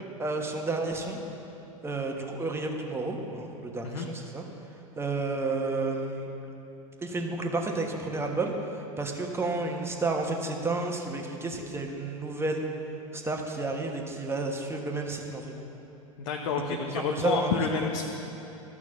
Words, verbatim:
Euh, son dernier son, euh, du coup, Hurry Up Tomorrow, le dernier son, c'est ça. Euh, il fait une boucle parfaite avec son premier album, parce que quand une star en fait s'éteint, ce qu'il veut expliquer, c'est qu'il y a une nouvelle star qui arrive et qui va suivre le même cycle en fait. D'accord, ok, donc il reprend un peu le même cycle.